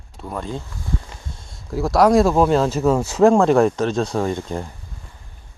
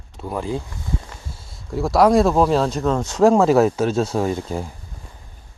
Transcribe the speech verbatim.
두 마리. 그리고 땅에도 보면 지금 수백 마리가 떨어져서 이렇게